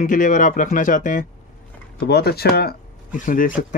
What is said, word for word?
के लिए अगर आप रखना चाहते हैं तो बहुत अच्छा, इसमें देख सकते हैं